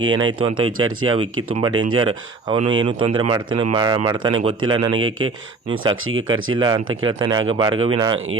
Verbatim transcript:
ಏನಾಯಿತು ಅಂತ ವಿಚಾರಿಸಿ ಆ ವಿಕ್ಕಿ ತುಂಬ ಡೇಂಜರ್, ಅವನು ಏನು ತೊಂದರೆ ಮಾಡ್ತಾನೆ ಮಾಡ್ತಾನೆ ಗೊತ್ತಿಲ್ಲ ನನಗೆ, ನೀವು ಸಾಕ್ಷಿಗೆ ಕರೆಸಿಲ್ಲ ಅಂತ ಕೇಳ್ತಾನೆ. ಆಗ ಭಾರ್ಗವಿ ನಾ